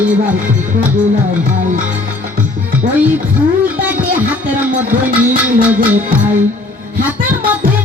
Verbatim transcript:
এবার ফুলগুলো ভাই ওই ফুলটাকে হাতের মধ্যে নিল যে তাই হাতের মধ্যে